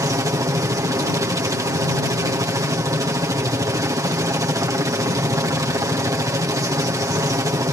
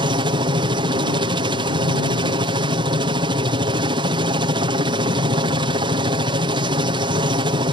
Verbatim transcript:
(no speech)